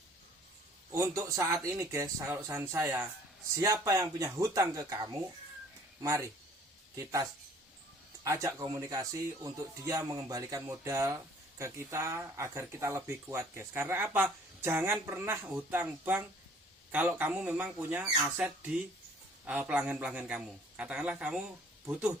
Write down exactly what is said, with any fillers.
Untuk saat ini guys, kalau saran saya, siapa yang punya hutang ke kamu, mari kita ajak komunikasi untuk dia mengembalikan modal ke kita agar kita lebih kuat guys. Karena apa? Jangan pernah hutang bank kalau kamu memang punya aset di uh, pelanggan-pelanggan kamu. Katakanlah kamu butuh